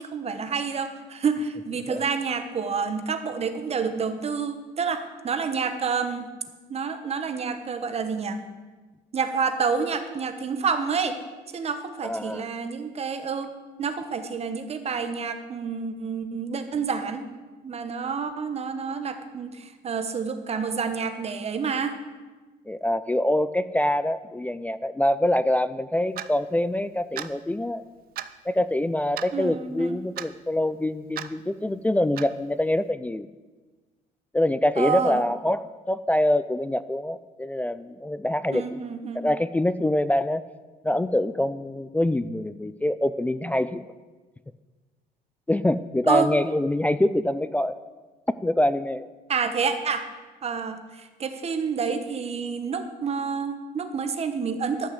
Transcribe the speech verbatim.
không phải là hay đâu. Vì thực ra nhạc của các bộ đấy cũng đều được đầu tư, tức là nó là nhạc um, nó nó là nhạc gọi là gì nhỉ? Nhạc hòa tấu, nhạc nhạc thính phòng ấy, chứ nó không phải chỉ là những cái ừ, nó không phải chỉ là những cái bài nhạc đơn, đơn giản, mà nó nó nó là uh, sử dụng cả một dàn nhạc để ấy mà. À, kiểu orchestra đó, kiểu dàn nhạc ấy. Mà với lại là mình thấy còn thuê mấy ca sĩ nổi tiếng á, mấy ca sĩ mà cái cái lượt view, cái lượt follow trên trên YouTube trước trước là người Nhật người ta nghe rất là nhiều, tức là những ca sĩ rất là hot, top tier của bên Nhật luôn á, cho nên là bài hát hay được. Thật ra cái Kimetsu no Yaiba nó nó ấn tượng không có nhiều người vì cái opening hay thì người ta nghe cái opening hay trước người ta mới coi mới coi anime. À thế à? À, cái phim đấy thì lúc lúc mới xem thì mình ấn tượng